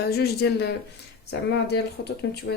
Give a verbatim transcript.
جوج ديال زعما ديال الخطوط متوازيين